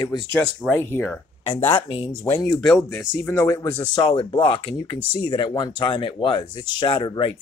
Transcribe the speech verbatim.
It was just right here. And that means when you build this, even though it was a solid block, and you can see that at one time it was, it's shattered right